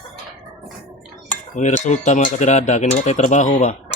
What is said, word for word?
Kung resulta mga katirada, kinuha tayo trabaho ba?